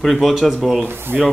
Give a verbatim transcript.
Prvý polčas bol vyrovnaný.